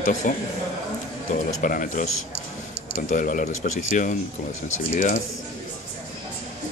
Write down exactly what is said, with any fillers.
Tojo, todos los parámetros, tanto del valor de exposición como de sensibilidad.